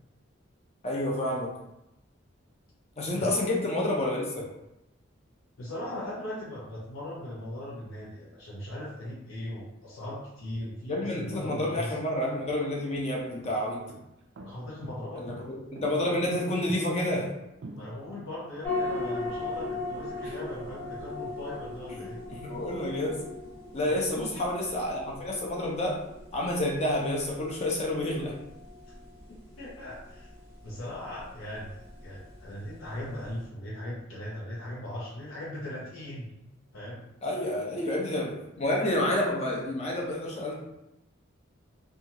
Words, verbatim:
ايوه فاهمك. عشان انت اصلا جبت المضرب ولا لسه؟ بصراحة لحد دلوقتي ب- بتمرن بالمضارب النادي يعني، عشان مش عارف اجيب ايه، واسعار كتير، وفي يا ابني مثلا انت مضارب مضربني اخر رخيصة. مره، يا ابني مضرب النادي مين يا ابني انت عبيط؟ هو ده كان مضرب انت عندك؟ كنت انت مضرب النادي تكون نضيفه كده. ما انا بقول برضه يا ابني، انا ما مش هقول لك انت ماسك اللعبة ببند كربون فايبر ده ولا ايه؟ بقول لك يس. لا لسه، بص حاول لسه، عارفين لسه المضرب ده عامل زي الذهب، لسه كل شويه سعره بيغلى. بصراحة يعني يعني انا لقيت حاجات ب ألف، ولقيت حاجات ب ثلاثة، ولقيت حاجات ب عشرة، ولقيت حاجات ب ثلاثين. فاهم؟ ايوه ايوه يا ابني ده، ما هو يا ابني اللي معانا ببقى- اللي معانا ب احداشر الف.